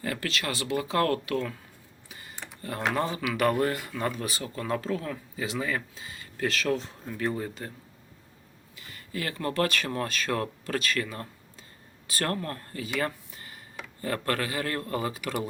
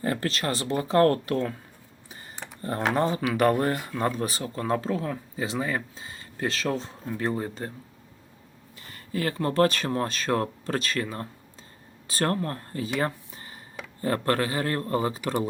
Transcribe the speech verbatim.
Під час блекауту надали надвисоку напругу і з неї пішов білий дим. І як ми бачимо, що причина цьому є перегрів електролиту.